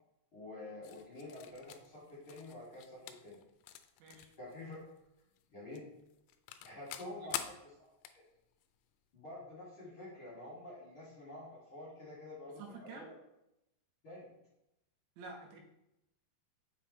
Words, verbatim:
واثنين او ثلاثه في الصف الثاني وبعد كده الصف الثاني. ماشي. كان في فرق. جميل. خدتهم برضه نفس الفكره، ما هم الناس اللي معاهم اطفال كده كده بيقعدوا الصف الكام؟ تالت. لا